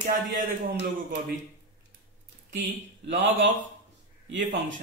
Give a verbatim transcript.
क्या दिया है देखो हम लोगों को अभी कि log ऑफ ये फंक्शन